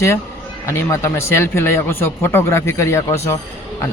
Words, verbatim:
છે અને એમાં તમે સેલ્ફી લઈ શકો છો, ફોટોગ્રાફી કરી શકો છો અને